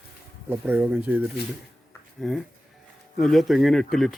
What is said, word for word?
ഉള്ള പ്രയോഗം ചെയ്തിട്ടുണ്ട്. ഏഹ് നല്ല തെങ്ങിന് എട്ട് ലിറ്റർ